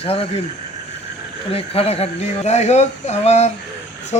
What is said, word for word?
সারাদিন অনেক খাটাখাটনি। যাই হোক, আমার